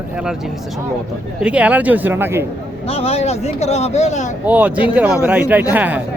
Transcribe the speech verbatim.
Allergy হয়েছে সম্ভবত। এটা কি অ্যালার্জি হয়েছিল নাকি? না ভাই, এটা জিঙ্কের অভাবে। ও জিঙ্কের অভাবে, রাইট রাইট হ্যাঁ হ্যাঁ